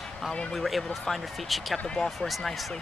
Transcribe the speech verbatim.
Uh, when we were able to find her feet, she kept the ball for us nicely.